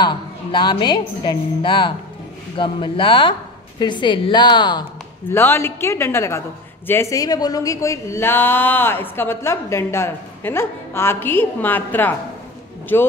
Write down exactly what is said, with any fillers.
ला में डंडा, गमला, फिर से ला, ला लिख के डंडा लगा दो। जैसे ही मैं बोलूंगी कोई ला, इसका मतलब डंडा है ना। आ की मात्रा जो